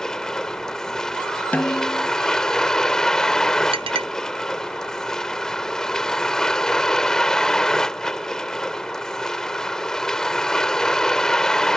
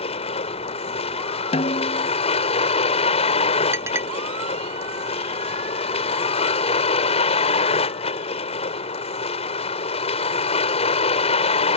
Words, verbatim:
(no speech)